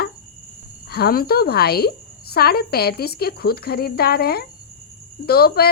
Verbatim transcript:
हम तो भाई साढ़े पैंतीस के खुद खरीदार हैं। दो